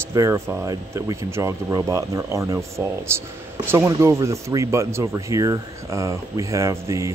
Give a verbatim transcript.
verified that we can jog the robot and there are no faults. So I want to go over the three buttons over here. Uh, we have the